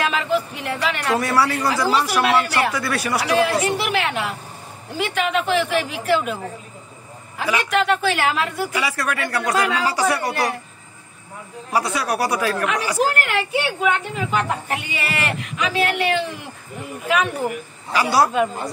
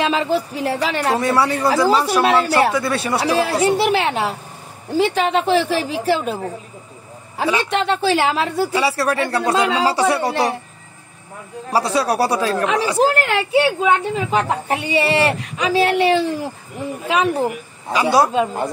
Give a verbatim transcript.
আমার গোস্ত কিনে জানে না তুমি মানিকগঞ্জের মান সম্মান সবচেয়ে বেশি নষ্ট করতেছো হিন্দুর মেয়ে না মিথ্যা কথা কই কই ভিক্ষা উঠাবো আমি মিথ্যা কথা কইলে আমার যদি আজকে কত ইনকাম করছ মাথা সে কত মাথা সে কতটা ইনকাম আমি বলি না কি গুড়া দিনের কথা খালি আমি এলে কান্দো কান্দো